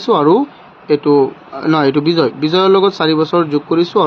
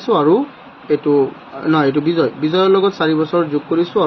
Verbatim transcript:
আৰু এটো না এটো বিজয় বিজয়ৰ লগত চাৰি বছৰ যোগ কৰিছো